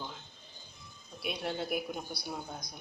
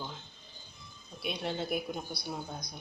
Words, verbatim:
Okay, lalagay ko na po sa mga baso.